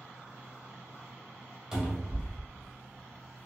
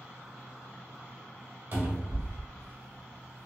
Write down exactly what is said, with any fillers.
(no speech)